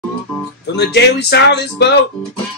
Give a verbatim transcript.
From the day we saw this boat